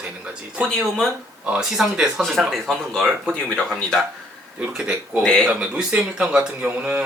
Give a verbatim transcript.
되는 거지. 이제. 포디움은 어, 시상대 서는 시상대 서는 걸 포디움이라고 합니다. 이렇게 됐고, 네. 그다음에 루이스 해밀턴 같은 경우는